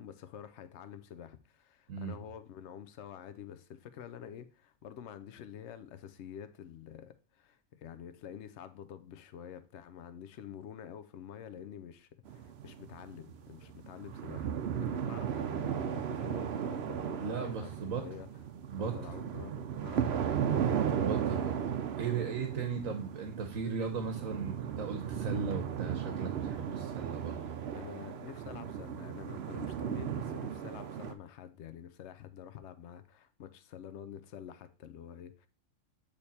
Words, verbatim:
بس اخويا راح هيتعلم سباحة. انا امم. وهو بنعوم سوا عادي، بس الفكرة اللي انا ايه، برضو ما عنديش اللي هي الاساسيات ال- يعني تلاقيني ساعات بطب شوية بتاع، ما عنديش المرونة قوي في المية لاني مش مش متعلم مش متعلم سباحة قوي. انت بتعرف لا بس اللي بط هي بط العوم؟ بط ايه ايه تاني؟ طب انت في رياضة مثلا، انت قلت سلة وبتاع، شكلك بتحب السلة برضه. انا نفسي العب سله، يعني انا انا مش طويل بس نفسي العب سله مع حد، يعني نفسي الاقي حد اروح العب معاه ماتش سله، نقعد نتسلى حتى اللي هو ايه.